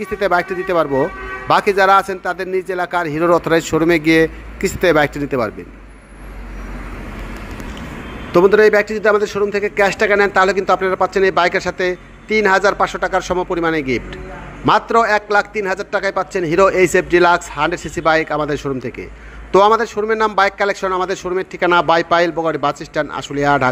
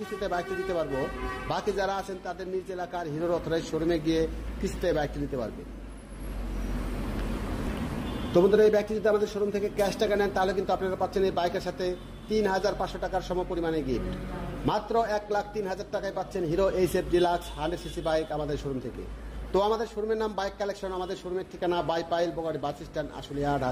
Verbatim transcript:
কিস্তিতে বাইকটি দিতে পারবো। বাকি যারা আছেন তাদের নিজ এলাকার হিরোর অথরাইজ শোরুমে গিয়ে কিস্তিতে বাইকটি নিতে পারবেন। তো বন্ধুরা, এই বাইকটি যদি আমাদের শোরুম থেকে ক্যাশ টাকা নেন তাহলে কিন্তু আপনারা পাচ্ছেন এই বাইকের সাথে তিন হাজার পাঁচশো টাকার সম পরিমাণে গিফট। মাত্র এক লাখ তিন হাজার টাকায় পাচ্ছেন hero H F deluxe hundred CC bike আমাদের শোরুম থেকে। তো আমাদের শোরুমের নাম বাইক কালেকশন, আমাদের শোরুমের ঠিকানা বাইপাইল বগাড়ি বাস স্ট্যান্ড, আশুলিয়া, ঢাকা।